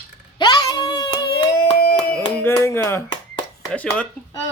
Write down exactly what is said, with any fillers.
Ang galing ah. Na-shoot?